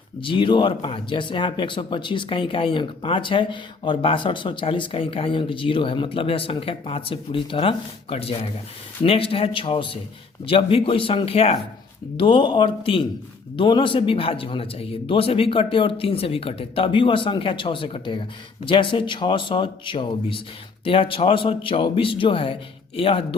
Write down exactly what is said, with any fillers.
Zero और पाँच, जैसे यहाँ पे एक सौ पच्चीस का इकाई अंक पाँच है और बासठ सौ चालीस का इकाई अंक जीरो है, मतलब यह संख्या पाँच से पूरी तरह कट जाएगा। नेक्स्ट है छः से, जब भी कोई संख्या दो और तीन दोनों से विभाज्य होना चाहिए, दो से भी कटे और तीन से भी कटे, तभी वह संख्या छः से कटेगा। जैसे छः सौ चौबीस, तो यह छः सौ चौबीस जो है यह